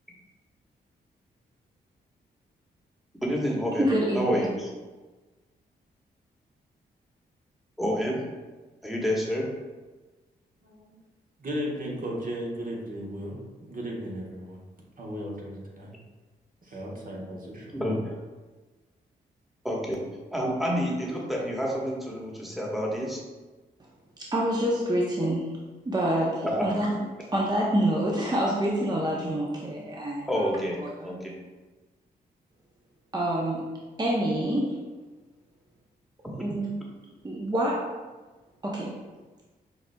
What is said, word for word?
Good evening, O M. How are you? O M, are you there, sir? Good evening, Coach Jay. Good evening, Will. Good evening, everyone. How are we all doing tonight? We're outside as usual. Good. Okay. Um, Annie, it looked like you have something to, to say about this. I was just greeting, but uh, on, that, on that note, I was greeting Olajumoke. And oh, okay. Okay. Um, Emmy, what? Okay.